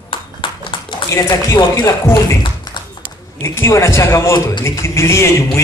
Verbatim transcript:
Inatakiwa kila kundi likiwa na changamoto likimbilie jumuiya.